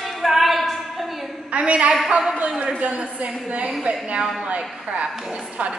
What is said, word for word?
Right, come here. I mean, I probably would have done the same thing, but now I'm like, crap, we just taught